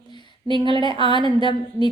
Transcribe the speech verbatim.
നിങ്ങളുടെ ആനന്ദം